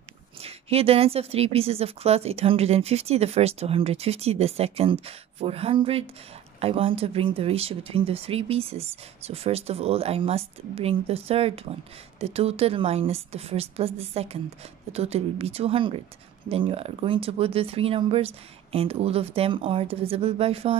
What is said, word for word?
Here the length of three pieces of cloth, eight hundred fifty, the first two hundred fifty, the second four hundred. I want to bring the ratio between the three pieces. So first of all, I must bring the third one. The total minus the first plus the second. The total will be two hundred. Then you are going to put the three numbers and all of them are divisible by five.